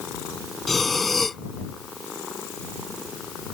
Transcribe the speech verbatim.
(no speech)